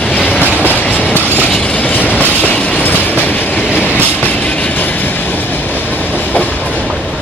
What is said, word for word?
(no speech)